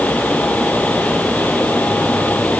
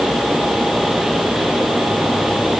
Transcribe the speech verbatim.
(no speech)